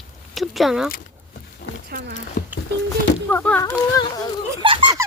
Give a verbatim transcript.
춥지 않아? 괜찮아. 와, 와, 와.